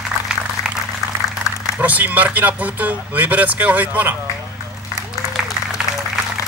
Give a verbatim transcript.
Prosím Martina Půtu, libereckého hejtmana.